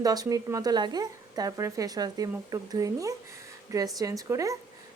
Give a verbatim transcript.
দশ মিনিট মতো লাগে। তারপরে ফেস ওয়াশ দিয়ে মুখ টুক ধুয়ে নিয়ে ড্রেস চেঞ্জ করে